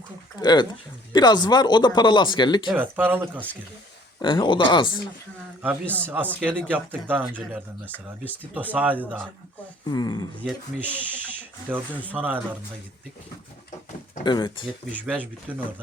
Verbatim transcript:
Evet. Biraz var. O da paralı askerlik. Evet, paralık askerlik. Ee, o da az. Ha, biz askerlik yaptık daha öncelerden mesela. Biz Tito Saadi daha. Hmm. yetmiş dördün son aylarında gittik. Evet. yetmiş beş bütün orada.